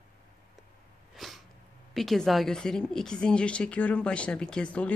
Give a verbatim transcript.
Bir kez daha göstereyim. iki zincir çekiyorum. Başına bir kez doluyorum.